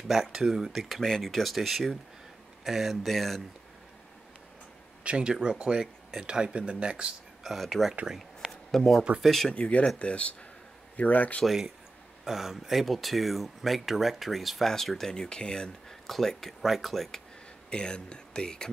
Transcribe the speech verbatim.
back to the command you just issued, and then change it real quick and type in the next uh, directory. The more proficient you get at this, you're actually um, able to make directories faster than you can click, right click in the command.